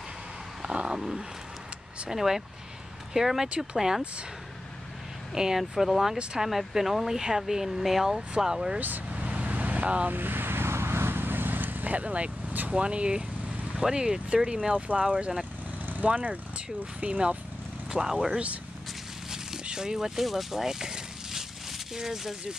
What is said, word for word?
Um, so anyway, here are my two plants, and for the longest time I've been only having male flowers. Um, having like twenty, twenty, thirty male flowers and a, one or two female flowers. I'll show you what they look like. Here is the zucchini.